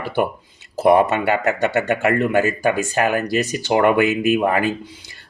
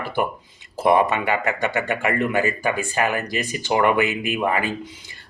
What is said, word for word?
కోపంగా పెద్ద పెద్ద కళ్ళు మరింత విశాలం చేసి చూడబోయింది వాణి.